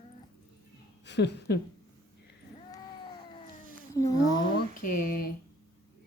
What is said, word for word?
No. Okay.